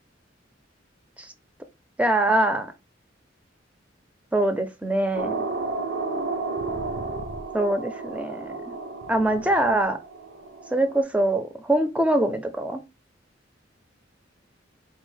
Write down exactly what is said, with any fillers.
じゃあ、そうですね。そうですね。あ、まあ、じゃあ、それこそ、本駒込とかは？